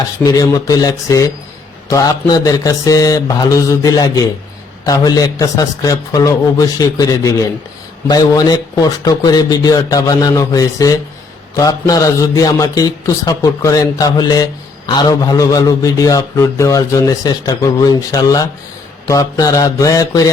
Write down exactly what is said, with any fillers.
কাশ্মীরের মতোই লাগছে। তো আপনাদের কাছে ভালো যদি লাগে তাহলে একটা সাবস্ক্রাইব ফলো অবশ্যই করে দিবেন ভাই। অনেক কষ্ট করে ভিডিওটা বানানো হয়েছে, তো আপনারা যদি আমাকে একটু সাপোর্ট করেন তাহলে আরো ভালো ভালো ভিডিও আপলোড দেওয়ার জন্য চেষ্টা করব ইনশাল্লাহ। তো আপনারা দয়া করে